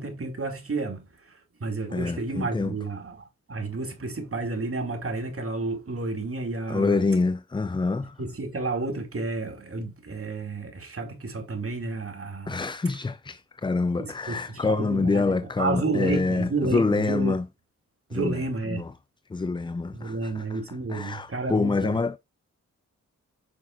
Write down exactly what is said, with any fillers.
tempinho que eu assisti ela. Mas eu É, gostei tem demais. tempo. A- as duas principais ali, né? A Macarena, aquela lo- loirinha, e A a. loirinha. Aham. Esqueci aquela outra que é, é, é chata que só também, né? A, Já- Caramba. esqueci Qual o o nome nome dela? dela. A Calma. Zulema, É Zulema, Zulema. Zulema. Zulema, Zulema, é. não. Zulema. Zulema, é isso mesmo. Pô, Caramba. mas é uma,